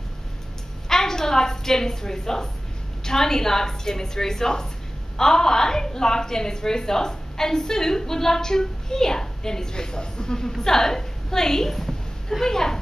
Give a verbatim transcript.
Angela likes demi-roux sauce. Tony likes demi-roux sauce. I like demi-roux sauce. And Sue would like to hear demi-roux sauce. So, please, could we have